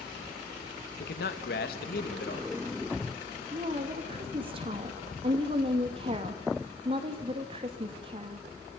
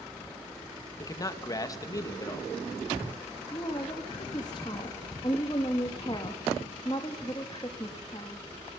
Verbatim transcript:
I could not grasp the meaning of it all. Noah, what a Christmas child. And you will name your carol Mother's Little Christmas Carol.